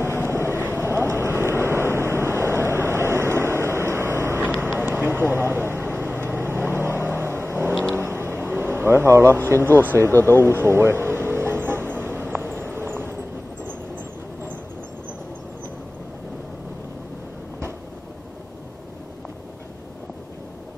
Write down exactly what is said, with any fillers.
先做他的。还好了，先做谁的都无所谓。